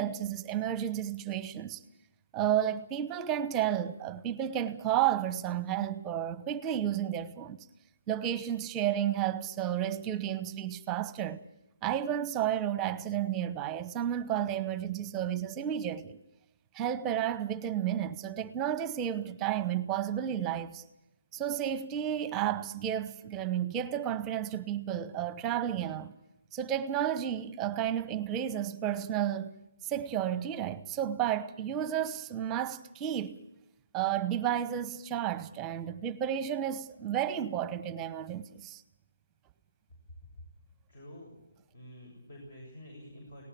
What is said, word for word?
helps is this emergency situations. Uh, like people can tell, uh, people can call for some help or quickly using their phones. Locations sharing helps uh, rescue teams reach faster. I once saw a road accident nearby and someone called the emergency services immediately. Help arrived within minutes. So technology saved time and possibly lives. So safety apps give, I mean, give the confidence to people uh, traveling along. So technology uh, kind of increases personal security, right? So, but users must keep uh, devices charged, and preparation is very important in the emergencies. True, mm, preparation is important